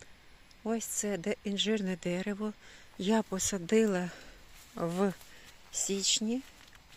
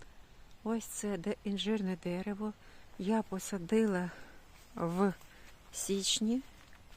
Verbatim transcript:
Ось це інжирне дерево. Я посадила в січні